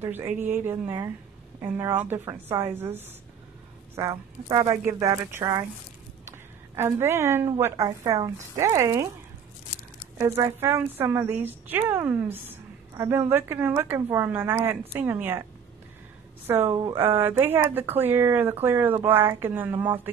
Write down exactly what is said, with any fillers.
There's eighty-eight in there, and they're all different sizes. So I thought I'd give that a try. And then what I found today is I found some of these gems. I've been looking and looking for them, and I hadn't seen them yet. So uh, they had the clear, the clear, the black, and then the multi